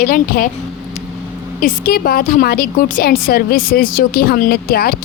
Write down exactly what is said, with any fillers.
Event है। इसके बाद हमारी गुड्स एंड सर्विसेज जो कि हमने तैयार